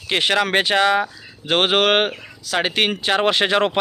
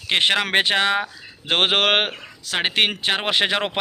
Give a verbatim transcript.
केशर आंब्याच्या जवळजवळ साडेतीन चार वर्षाच्या रोपा